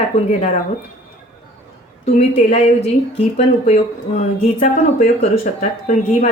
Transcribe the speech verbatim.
टाकून घेणार आहोत. तुम्ही तेलाऐवजी घी पण उपयोग घीचा पण उपयोग करू शकतात, पण घी